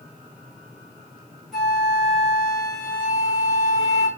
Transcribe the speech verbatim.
(no speech)